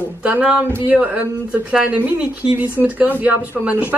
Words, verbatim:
Dann haben wir ähm, so kleine Mini-Kiwis mitgenommen. Die habe ich von meiner Schwester